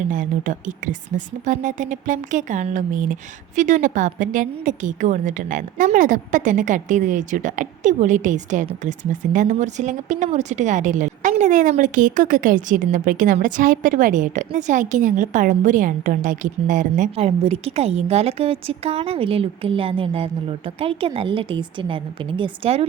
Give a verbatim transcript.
ഉണ്ടായിരുന്നു കേട്ടോ. ഈ ക്രിസ്മസ് എന്ന് പറഞ്ഞാൽ തന്നെ പ്ലം കേക്ക് ആണല്ലോ മെയിൻ. ഫിദുവിൻ്റെ പാപ്പൻ രണ്ട് കേക്ക് കൊണ്ടുവന്നിട്ടുണ്ടായിരുന്നു. നമ്മളതപ്പം തന്നെ കട്ട് ചെയ്ത് കഴിച്ചു കേട്ടോ. അടിപൊളി ടേസ്റ്റ് ആയിരുന്നു. ക്രിസ്മസിൻ്റെ അന്ന് മുറിച്ചില്ലെങ്കിൽ പിന്നെ മുറിച്ചിട്ട് കാര്യമില്ലല്ലോ. അങ്ങനെ ഇതേ നമ്മൾ കേക്കൊക്കെ കഴിച്ചിരുന്നപ്പോഴേക്കും നമ്മുടെ ചായ പരിപാടി ആയിട്ടോ. ഇന്ന് ചായക്ക് ഞങ്ങൾ പഴംപൊരിയാണ് കേട്ടോ ഉണ്ടാക്കിയിട്ടുണ്ടായിരുന്നത്. പഴംപൊരിക്ക് കയ്യും കാലൊക്കെ വെച്ച് കാണാൻ വലിയ ലുക്കില്ലാന്നേ ഉണ്ടായിരുന്നുള്ളൂ കേട്ടോ. കഴിക്കാൻ നല്ല ടേസ്റ്റ് ഉണ്ടായിരുന്നു. പിന്നെ ഗസ്റ്റ് ആരും